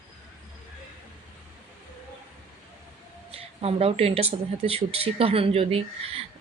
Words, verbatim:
আমরাও ট্রেনটার সাথে সাথে ছুটছি, কারণ যদি